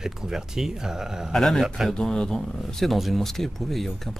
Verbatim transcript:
être converti à, à, à la Mecque. Dans, dans, c'est dans une mosquée, vous pouvez, il n'y a aucun problème.